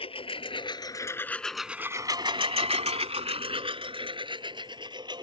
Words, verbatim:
(no speech)